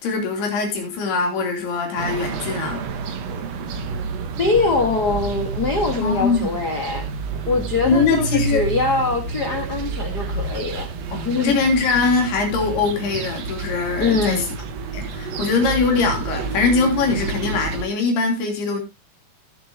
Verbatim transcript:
就是比如说它的景色啊，或者说它远近啊。没有，没有什么要求哎。我觉得就那其实是只要治安安全就可以。我们这边治安还都 OK 的，就是在嗯，西我觉得有两个，反正吉隆坡你是肯定来的嘛，因为一般飞机都